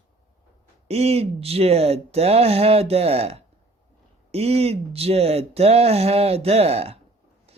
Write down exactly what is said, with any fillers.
اجتهد اجتهد